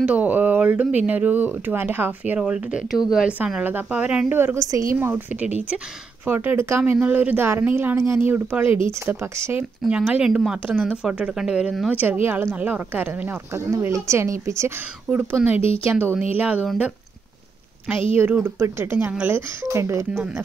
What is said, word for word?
ഓൾഡും പിന്നെ ഒരു two and half year old to ഗേൾസാണുള്ളത്. അപ്പോൾ അവർ രണ്ടുപേർക്കും സെയിം ഔട്ട്ഫിറ്റ് ഇടിച്ച് ഫോട്ടോ എടുക്കാം എന്നുള്ളൊരു ധാരണയിലാണ് ഞാൻ ഈ ഉടുപ്പുകൾ ഇടിച്ചത്. പക്ഷേ ഞങ്ങൾ രണ്ടും മാത്രം നിന്ന് ഫോട്ടോ എടുക്കേണ്ടി വരുന്നു. ചെറിയ ആൾ നല്ല ഉറക്കമായിരുന്നു. പിന്നെ ഉറക്കത്തിൽ നിന്ന് വിളിച്ച് എണീപ്പിച്ച് ഉടുപ്പൊന്നും ഇടിയിക്കാൻ തോന്നിയില്ല. അതുകൊണ്ട് ഈ ഒരു ഉടുപ്പിട്ടിട്ട് ഞങ്ങൾ രണ്ടുപേരും